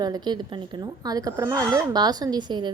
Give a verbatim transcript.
அளவுக்கு இது பண்ணிக்கணும். அதுக்கப்புறமா வந்து பாசுந்தி செய்கிறது